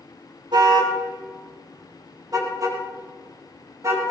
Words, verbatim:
(no speech)